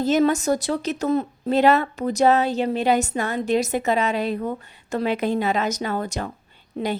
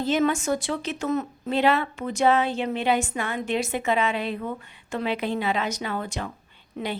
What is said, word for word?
ये मत सोचो कि तुम मेरा पूजा या मेरा स्नान देर से करा रहे हो तो मैं कहीं नाराज़ ना हो जाऊँ। नहीं,